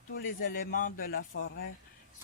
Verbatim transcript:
tous les éléments de la forêt